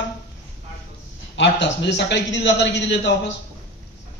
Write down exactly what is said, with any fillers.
आठ तास. म्हणजे सकाळी किती जाताना किती येतं वापस?